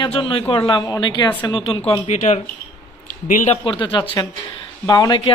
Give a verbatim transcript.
এর জন্যই করলাম। অনেকে আছে নতুন কম্পিউটার বিল্ড আপ করতে চাচ্ছেন বা অনেকে